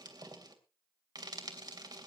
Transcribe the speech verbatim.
(no speech)